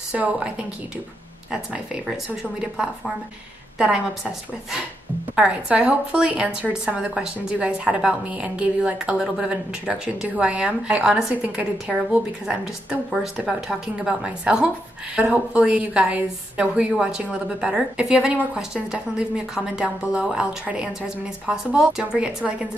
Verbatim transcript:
So I think YouTube. That's my favorite social media platform that I'm obsessed with. All right, so I hopefully answered some of the questions you guys had about me and gave you like a little bit of an introduction to who I am. I honestly think I did terrible because I'm just the worst about talking about myself, but hopefully you guys know who you're watching a little bit better. If you have any more questions, definitely leave me a comment down below. I'll try to answer as many as possible. Don't forget to like and subscribe